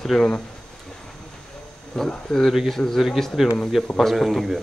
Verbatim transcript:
Зарегистрировано. Зарегистрировано где по паспорту?